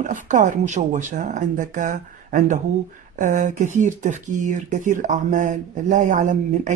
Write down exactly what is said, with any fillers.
أفكار مشوشة، عندك عنده كثير تفكير، كثير أعمال، لا يعلم من أين